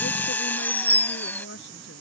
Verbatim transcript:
Books that we might not view in Washington.